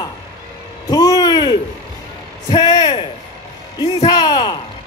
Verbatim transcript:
둘, 셋, 인사!